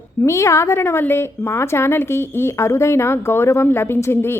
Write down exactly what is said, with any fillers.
మీ ఆదరణ వల్లే మా ఛానల్కి ఈ అరుదైన గౌరవం లభించింది.